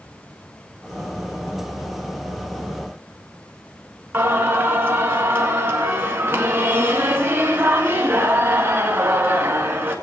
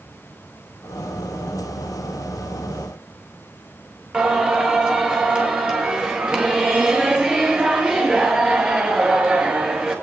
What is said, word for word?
(no speech)